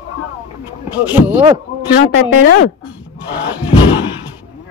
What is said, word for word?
Ủa, lon tê tê đó.